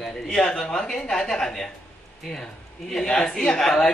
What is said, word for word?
Iya, tahun kemarin kayaknya nggak ada kan ya? Iya. Iya, iya, iya kan?